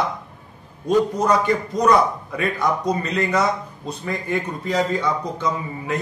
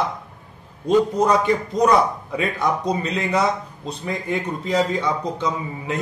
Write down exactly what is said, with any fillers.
वो पूरा के पूरा रेट आपको मिलेगा, उसमें एक रुपया भी आपको कम नहीं